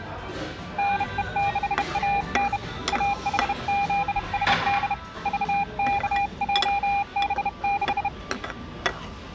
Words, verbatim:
(no speech)